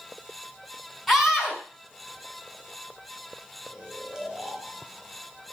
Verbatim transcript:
(no speech)